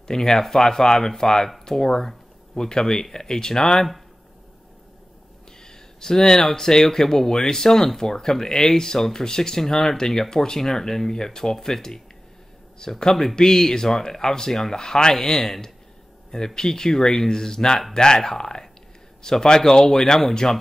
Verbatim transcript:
Then you have five five and five four would cover H and I. So then I would say, okay, well, what are they selling for? Company A selling for sixteen hundred, then you got fourteen hundred, then you have twelve fifty. So company B is on, obviously on the high end, and the P Q ratings is not that high. So if I go, oh wait, I'm going to jump